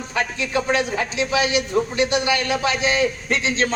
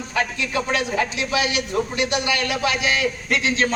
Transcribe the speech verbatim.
फाटकी कपडेच घातली पाहिजे, झोपडीतच राहिलं पाहिजे, ही त्यांची